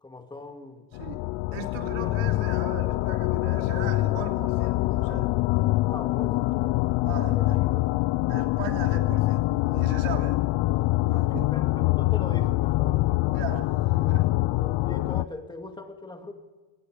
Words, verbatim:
como son... Sí, esto creo que es de... A ver, espera que me será igual por ciento, no sé. Ah, bueno, ah, de España cien por ciento, ni se sabe. No te lo dicen, mejor. Ya. ¿Y entonces te, te gusta mucho la fruta?